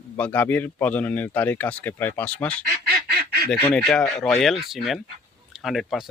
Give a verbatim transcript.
বা গাভীর প্রজননের তারিখ আজকে প্রায় পাঁচ মাস। দেখুন এটা রয়্যাল সিমেন্ট হান্ড্রেড পার্সেন্ট